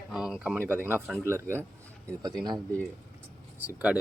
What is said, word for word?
Company பார்த்திங்கன்னா ஃப்ரண்ட்டில் இருக்குது. இது பார்த்திங்கன்னா இப்படி சிப்கார்டு